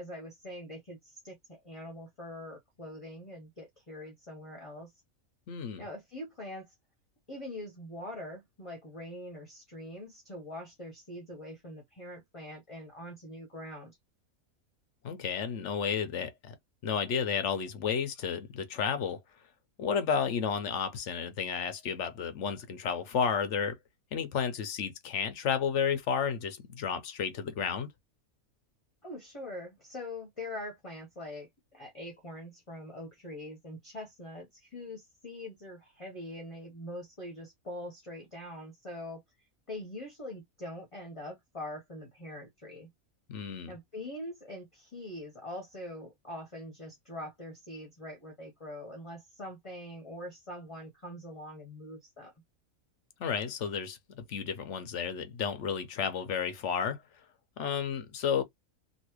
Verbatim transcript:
as I was saying, they could stick to animal fur or clothing and get carried somewhere else. Hmm. Now, a few plants even use water, like rain or streams, to wash their seeds away from the parent plant and onto new ground. Okay, I had no way that no idea they had all these ways to to travel. What about, you know, on the opposite end of the thing I asked you about the ones that can travel far? Are there any plants whose seeds can't travel very far and just drop straight to the ground? Oh, sure. So there are plants like uh, acorns from oak trees and chestnuts whose seeds are heavy and they mostly just fall straight down. So they usually don't end up far from the parent tree. Hmm. Now, beans and peas also often just drop their seeds right where they grow, unless something or someone comes along and moves them. All right, so there's a few different ones there that don't really travel very far. Um, so